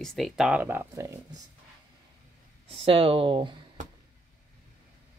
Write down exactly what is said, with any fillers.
they thought about things. So